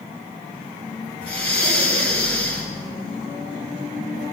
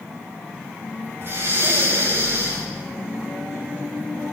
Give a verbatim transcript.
(no speech)